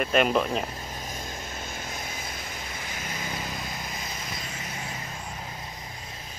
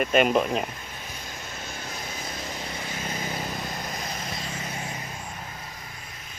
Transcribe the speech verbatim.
temboknya.